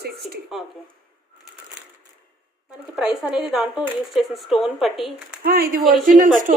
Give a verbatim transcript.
Sixty okay. మనకి price అనేది దాంట్లో యూజ్ చేసిన స్టోన్ పట్టి ఇది ఒరిజినల్ స్టోన్